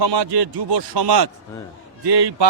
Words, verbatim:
সমাজে যুব সমাজ যেই